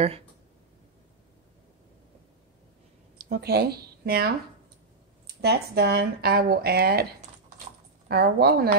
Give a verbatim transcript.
Okay, now that's done. I will add our walnut.